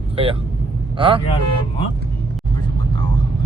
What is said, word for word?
કયા હા યાર મોલમાં પછી બતાવો